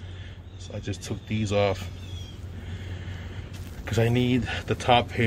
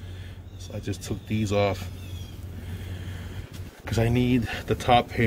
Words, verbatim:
So I just took these off because I need the top page